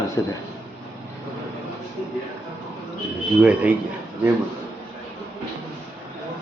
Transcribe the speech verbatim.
Sudah dua lagi, memang.